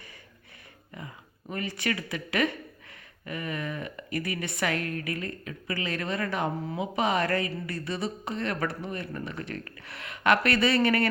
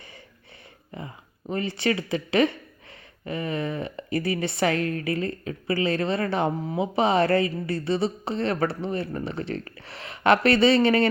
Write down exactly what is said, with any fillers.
ഒലിച്ചെടുത്തിട്ട് ഇതിൻ്റെ സൈഡിൽ പിള്ളേർ പറയണ്ട അമ്മ പാര ഉണ്ട് ഇതൊക്കെ എവിടെ നിന്ന് വരുന്നെന്നൊക്കെ ചോദിക്കില്ല. അപ്പോൾ ഇത് ഇങ്ങനെ